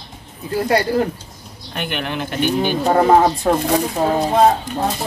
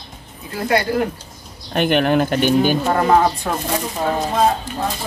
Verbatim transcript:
Doon tayo doon. Ay, kailangan nakadindin. Para ma-absorb doon sa...